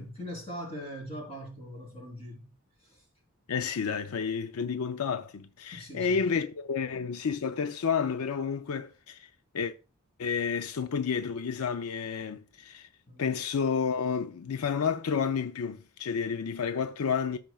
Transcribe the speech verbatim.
Fine estate già parto da fare un giro. Eh sì, dai, fai, prendi i contatti. Sì, E io sì. invece, eh, sì, sto al terzo anno, però comunque eh, eh, sto un po' indietro con gli esami e penso di fare un altro anno in più, cioè di, di fare quattro anni